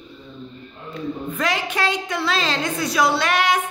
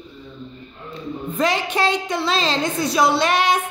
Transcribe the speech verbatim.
Vacate the land. This is your last